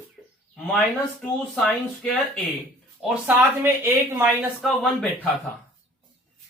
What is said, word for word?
minus two sine square ए और साथ में एक माइनस का वन बैठा था,